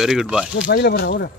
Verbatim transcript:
Very good bye.